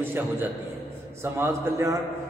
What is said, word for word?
समस्या हो जाती है। समाज कल्याण